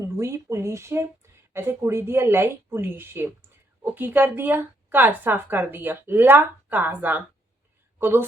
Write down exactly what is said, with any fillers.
Louis ਪੁਲਿਸ਼ੇ, ਇੱਥੇ ਕੁੜੀ ਦੀ ਹੈ ਲਈ ਪੁਲਿਸ਼ੇ। ਉਹ ਕੀ ਕਰਦੀ ਆ? ਘਰ ਸਾਫ਼ ਕਰਦੀ ਆ। ਲਾ ਕਾਜ਼ਾ, ਕਦੋਂ